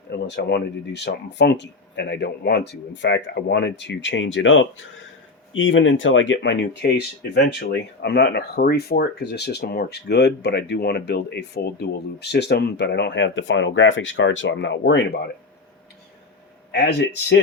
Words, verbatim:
unless I wanted to do something funky, and I don't want to. In fact, I wanted to change it up even until I get my new case eventually. I'm not in a hurry for it because the system works good, but I do want to build a full dual loop system, but I don't have the final graphics card, so I'm not worrying about it. As it sits,